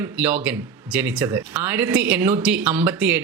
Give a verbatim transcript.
Logan ജനിച്ചത്? ആയിരത്തി എണ്ണൂറ്റി അമ്പത്തി ഏഴ്